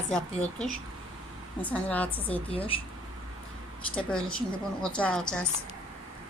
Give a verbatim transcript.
yapıyordur. İnsanı rahatsız ediyor. İşte böyle şimdi bunu ocağa alacağız.